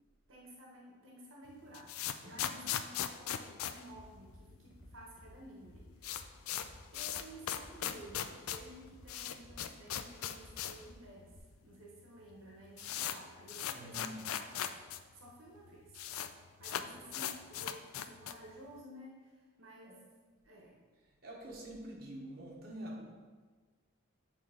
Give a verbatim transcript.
Pensamento, pensamento raso, né? Pensamento enorme, que, que faz queda livre. Eu pensei que desde que dois mil e dez, não sei se você lembra, né? Só fui uma vez. Aí assim, eu fui corajoso, né? Mas, é. É o que eu sempre digo, montanha